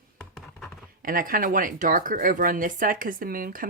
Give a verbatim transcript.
And I kind of want it darker over on this side because the moon comes